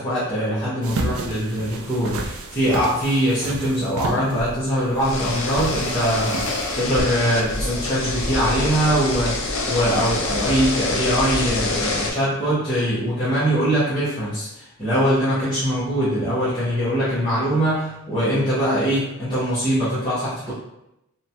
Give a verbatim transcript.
وقت لحد ما تروح للدكتور في في سيمبتومز او اعراض بدات تظهر لبعض الامراض، انت تقدر تستخدم شات جي بي تي عليها و و او اي اي اي شات بوت، وكمان يقول لك ريفرنس. الاول ده ما كانش موجود، الاول كان يجي يقول لك المعلومه وانت بقى ايه، انت المصيبه تطلع تحت